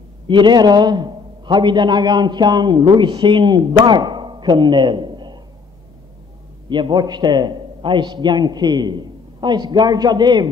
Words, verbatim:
I dette har vi denne gang kjern Louisine Darkenel. Jeg vokste eis ganki, eis garja det